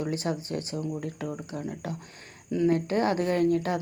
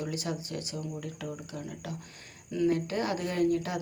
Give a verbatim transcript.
ഉള്ളി ചതച്ച് വെച്ചതും കൂടി ഇട്ട് കൊടുക്കുകയാണ് കേട്ടോ. എന്നിട്ട് അത് കഴിഞ്ഞിട്ട്